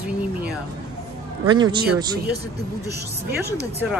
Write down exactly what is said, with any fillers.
Извини меня. Вонючий очень. Если ты будешь свежий натирать,